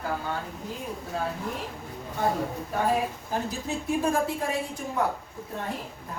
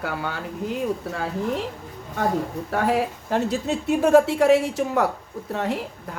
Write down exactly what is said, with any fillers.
का मान भी उतना ही अधिक होता है। यानी जितनी तीव्र गति करेगी चुंबक उतना ही